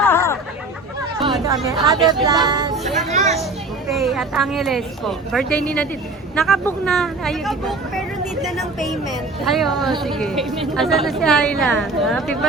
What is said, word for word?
Dito kami, Ate Blas. Okay, at Angeles po. Birthday ni natin. Nakabook na. Ayun, Nakabook, pero need na ng payment. Ayun, sige. Asan na si Ayla? Happy birthday.